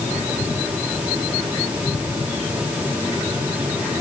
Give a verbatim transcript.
(no speech)